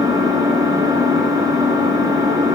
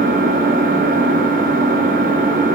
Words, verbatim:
(no speech)